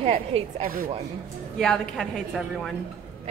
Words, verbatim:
Cat hates everyone. Yeah, the cat hates everyone.